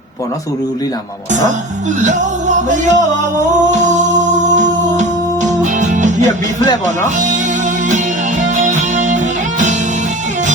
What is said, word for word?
ပေါ့နော်ဆိုလိုလေးလာမှာပေါ့နော်မရောပါဘူးဒီက B flat ပေါ့နော်